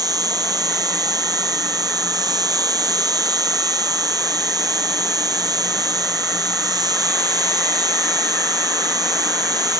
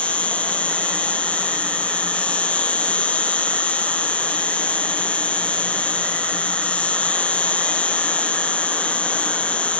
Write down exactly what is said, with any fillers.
(no speech)